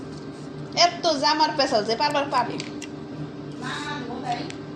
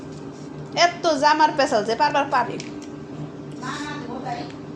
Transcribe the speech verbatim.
এত জামার পেছাল যে পারবার পারি